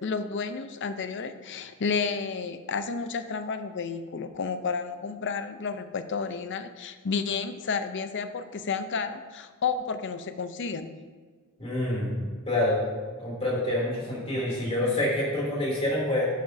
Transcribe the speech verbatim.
los dueños anteriores le hacen muchas trampas a los vehículos, como para no comprar los repuestos originales, bien, sa- bien sea porque sean caros o porque no se consigan. Mm, claro, comprendo, tiene mucho sentido. Y si yo no sé qué trucos le hicieron, pues